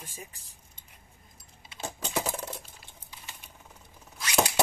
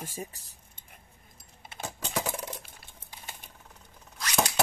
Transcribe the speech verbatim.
fifty-six.